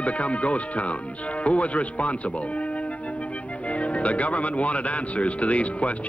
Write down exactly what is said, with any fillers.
become ghost towns? Who was responsible? The government wanted answers to these questions.